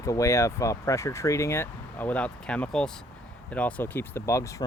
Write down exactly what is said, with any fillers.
a way of uh, pressure treating it uh, without the chemicals. It also keeps the bugs from